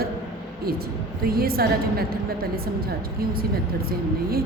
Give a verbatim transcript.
Easy. तो ये सारा जो मेथड मैं पहले समझा चुकी हूँ, उसी मेथड से हमने ये